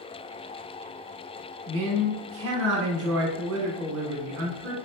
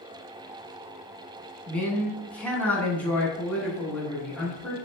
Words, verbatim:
Men cannot enjoy political liberty.